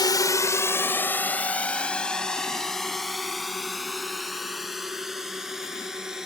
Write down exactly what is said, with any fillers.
(no speech)